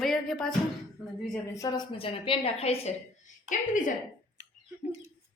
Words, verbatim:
વયા ગયા પાછા. અને દ્વિજાબેન સરસ મજાના પેંડા ખાય છે. કેમ દ્વિજા?